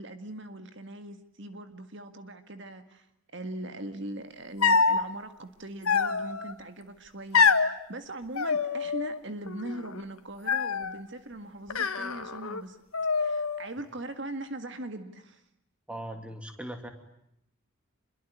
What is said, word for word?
القديمة والكنايس دي برضو فيها طابع كده. ال- ال- ال- العمارة القبطية دي برضو ممكن تعجبك شوية. بس عموما احنا اللي بنهرب من القاهرة وبنسافر المحافظات التانية عشان ننبسط. عيب القاهرة كمان ان احنا زحمة جدا. اه، دي مشكلة فعلا.